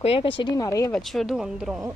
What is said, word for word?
கொய்யாக்காய் செடி நிறைய வச்சதும் வந்துடும்.